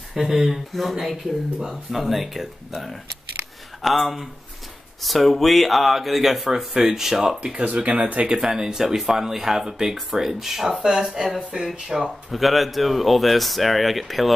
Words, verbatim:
Not naked in the bath. Not naked, no. Um, so we are going to go for a food shop because we're going to take advantage that we finally have a big fridge. Our first ever food shop. We've got to do all this area, get pillows.